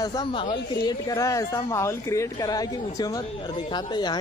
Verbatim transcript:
ऐसा माहौल क्रिएट करा है, ऐसा माहौल क्रिएट करा है कि पूछो मत। और दिखाते यहाँ